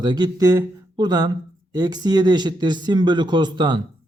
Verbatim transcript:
da gitti. Buradan eksi yedi eşittir sin bölü cos'tan